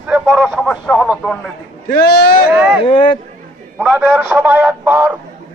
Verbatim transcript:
সবচেয়ে বড় সমস্যা হলো দুর্নীতি। ওনাদের সবাই একবার